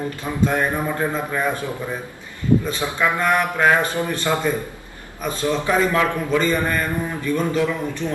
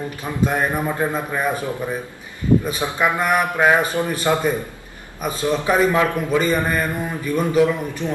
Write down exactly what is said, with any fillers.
ઉત્થાન થાય એના માટેના પ્રયાસો કરે. એટલે સરકારના પ્રયાસોની સાથે આ સહકારી માળખું ભળી અને એનું જીવન ધોરણ ઊંચું